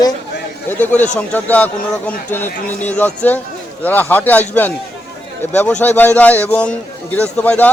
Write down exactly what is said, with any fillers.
এতে করে সংসারটা কোনো রকম টেনে টেনে নিয়ে যাচ্ছে। যারা হাটে আসবেন ব্যবসায়ী ভাইরা এবং গৃহস্থ ভাইরা